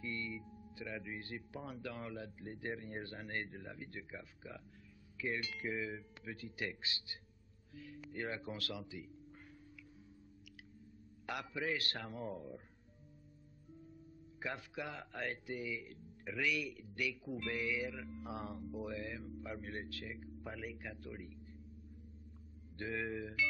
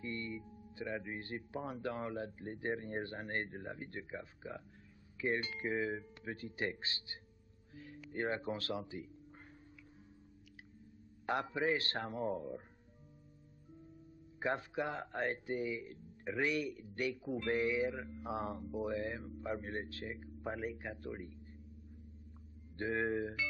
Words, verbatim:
qui traduisit pendant la, les dernières années de la vie de Kafka quelques petits textes. Il a consenti. Après sa mort, Kafka a été redécouvert en Bohême, parmi les Tchèques, par les catholiques de